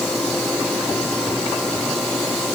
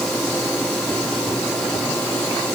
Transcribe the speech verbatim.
(no speech)